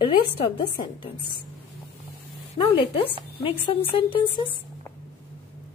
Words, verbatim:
rest of the sentence. Now let us make some sentences.